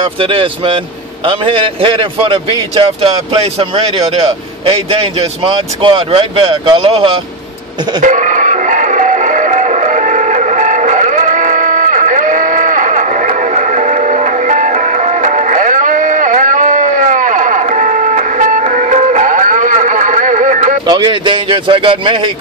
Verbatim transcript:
After this, man, I'm head heading for the beach after I play some radio there. Hey, Dangerous, Mod Squad, right back. Aloha. Okay, Dangerous, I got Mexico.